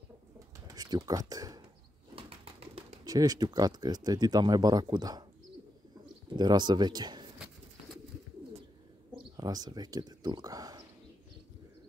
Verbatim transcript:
Știucat. Ce e știucat? Că este dita mai baracuda. De rasă veche. Rasă veche de tulca.